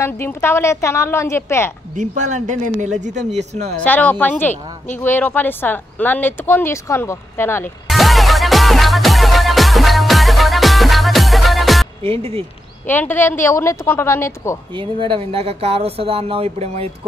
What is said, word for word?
దింపుతావలే తెనాల్లో అని చెప్పా. దింపాలంటే నేను నెల జీతం చేస్తున్నా. సరే ఓ పని చెయ్యి, నీకు వెయ్యి రూపాయలు ఇస్తాను, నన్ను ఎత్తుకొని తీసుకొని పో తెనాలి. ఏంటిది ఏంటిది ఏంది ఎవరిని ఎత్తుకుంటావు? నన్ను ఎత్తుకో. ఏంటి మేడం ఇందాక కారు వస్తుందా అన్నావు, ఇప్పుడేమో ఎత్తుకో.